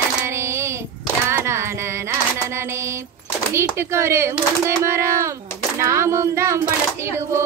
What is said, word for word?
வீட்டுக்கு ஒரு முருங்கை மரம் நாமும் தான் வளர்த்திடுவோம்.